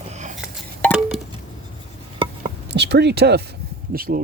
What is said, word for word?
It's pretty tough, this little